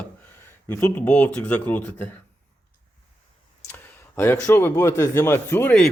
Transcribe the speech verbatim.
І тут болтик закрутите. А якщо ви будете знімати цю рейку,